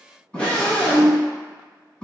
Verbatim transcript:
(no speech)